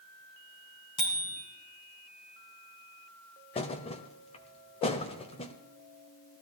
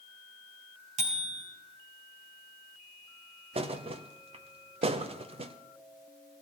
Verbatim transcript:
(no speech)